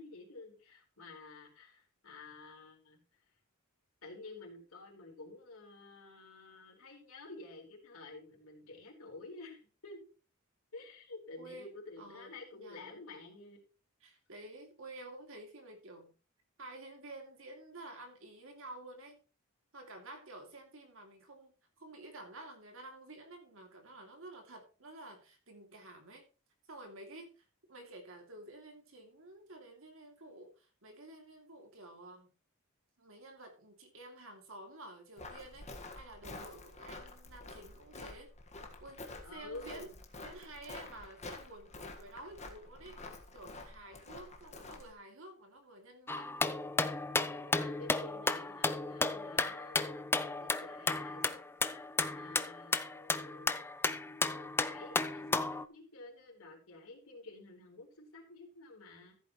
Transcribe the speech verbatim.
dễ thương mà à, tự nhiên mình coi mình cũng uh, thấy nhớ về cái thời mình, mình trẻ tuổi. Tình yêu của tụi nó thấy cũng nhờ. lãng mạn. Đấy, ui em cũng thấy phim này kiểu hai diễn viên diễn rất là ăn ý với nhau luôn ấy. Thôi cảm giác kiểu xem phim mà mình không không bị cái cảm giác là người ta đang diễn ấy, mà cảm giác là nó rất là thật, nó rất là tình cảm ấy. Xong rồi mấy cái mấy kể cả từ diễn viên chính cho đến diễn viên phụ, mấy cái diễn viên phụ kiểu mấy nhân vật chị em hàng xóm ở Triều Tiên ấy, hay là đều anh nam chính cũng thế. Ui, xem ừ. diễn diễn hay ấy mà xem buồn cười với nó hết cả luôn ấy, kiểu hài hước, nó vừa hài hước mà nó vừa nhân văn. Đoạt giải phim truyền hình Hàn Quốc xuất sắc nhất mà